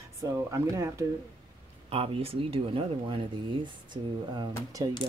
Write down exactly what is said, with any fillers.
So I'm going to have to obviously do another one of these to um, tell you guys